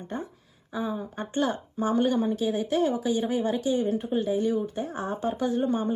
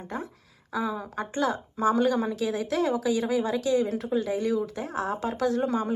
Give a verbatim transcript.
అట్లా మామూలుగా మనకి ఏదైతే ఒక ఇరవై వరకు వెంట్రుకలు డైలీ ఊడితే ఆ పర్పస్లో మామూలుగా